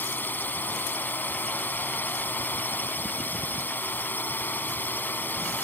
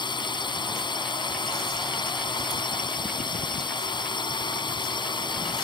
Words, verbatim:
(no speech)